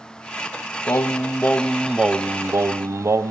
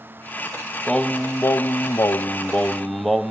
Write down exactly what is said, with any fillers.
Boom, boom, boom, boom, boom.